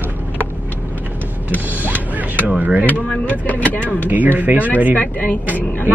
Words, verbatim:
Just chill, you ready? Okay, well my mood's gonna be down. Get your so face don't ready. Don't expect anything. I'm